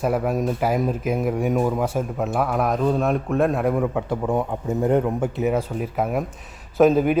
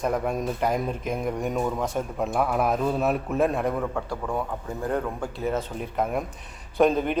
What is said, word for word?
சில பேங்க் இன்னும் டைம் இருக்குங்கிறது இன்னும் ஒரு மாதம் விட்டு பண்ணலாம். ஆனால் அறுபது நாளுக்குள்ளே நடைமுறைப்படுத்தப்படும் அப்படிமாரி ரொம்ப கிளியராக சொல்லியிருக்காங்க. ஸோ இந்த வீடியோ